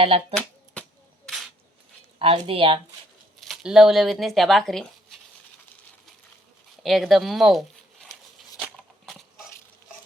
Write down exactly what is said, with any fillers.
लागतं अगदी या लवलवीत नसत्या भाकरी एकदम मऊ.